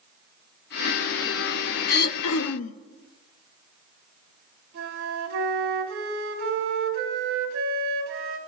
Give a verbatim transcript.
(no speech)